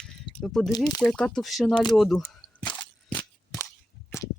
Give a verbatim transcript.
Ви подивіться, яка товщина льоду.